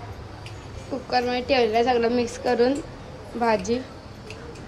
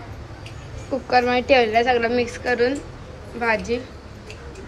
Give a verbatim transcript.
कुकरमध्ये ठेवलेलं सगळं मिक्स करून भाजी